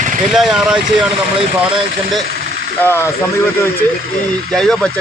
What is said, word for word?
എല്ലാ ഞായറാഴ്ചയാണ് നമ്മൾ ഈ ഭവനത്തിൻ്റെ സമീപത്ത് വെച്ച് ഈ ജൈവ പച്ച